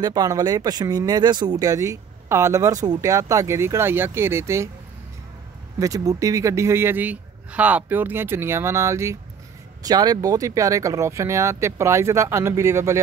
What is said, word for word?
दे पाने वाले पशमीने दे सूट आ जी, all over suit आ, धागे की कढ़ाई आ घेरे ते, विच बूटी भी कड्डी हुई है जी। हाफ प्योर दियां चुन्नियां वा नाल जी। चारे बहुत ही प्यारे कलर ऑप्शन आ ते प्राइस दा अनबिलीवेबल